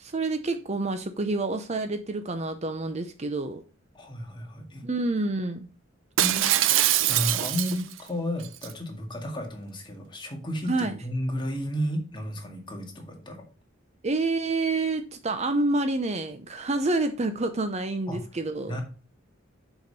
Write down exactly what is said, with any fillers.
それで結構まあ食費は抑えれてるかなとは思うんですけど、はいはいはい。うえ、ん。あの、アメリカやったらちょっと物価高いと思うんですけど、食費ってはい。どんぐらいになるんですかね、いっかげつとかやったら。えー、ちょっとあんまりね、数えたことないんですあ、けど、な、